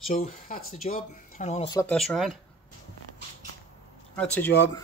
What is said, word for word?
So that's the job. Hang on, I'll flip this around. That's the job.